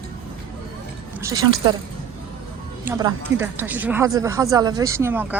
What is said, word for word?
sześćdziesiąt cztery. Dobra, idę. Cześć, już wychodzę, wychodzę, ale wyjść nie mogę.